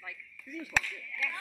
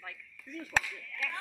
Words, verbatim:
Like, this is quite good. Yeah.